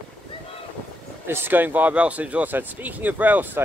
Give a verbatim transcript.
This is going via rail stations also. Speaking of rail stations,